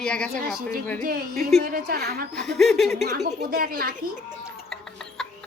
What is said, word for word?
ইয়া গেছে বাপরে বাড়ি এই হয়ে রয়েছে আর আমার ফটো মাগো কোদে এক লাখি